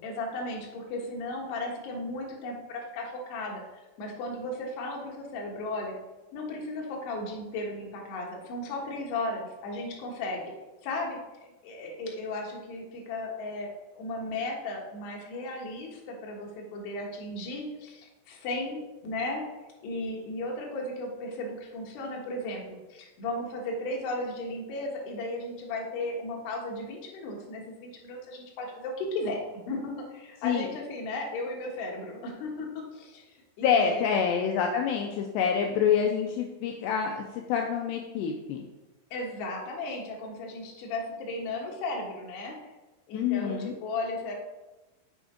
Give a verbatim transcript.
Exatamente, porque senão parece que é muito tempo para ficar focada, mas quando você fala para o seu cérebro: "Olha, não precisa focar o dia inteiro em limpar a casa, são só três horas, a gente consegue", sabe? E e eu acho que fica, eh, uma meta mais realista para você poder atingir sem, né. E e outra coisa que eu percebo que funciona é, por exemplo, vamos fazer três horas de limpeza e daí a gente vai ter uma pausa de vinte minutos, nesses vinte minutos a gente pode fazer o que quiser. A gente Sim. assim, né, eu e meu cérebro. É, E é, exatamente, o cérebro e a gente fica se torna uma equipe. exatamente, é como se a gente estivesse treinando o cérebro, né. Então, tipo, Uhum. olha,